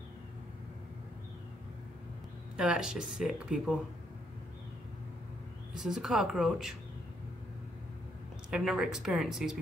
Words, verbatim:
Now that's just sick, people. This is a cockroach. I've never experienced these before.